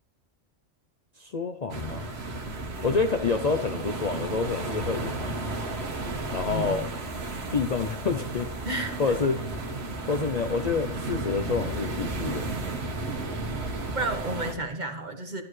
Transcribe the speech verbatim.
说谎吗？我觉得可有时候可能不说谎，有时候可能是会隐瞒，然后避重就轻，或者是或是没有。我觉得事实的说谎是必须的。不然我们想一下好了，就是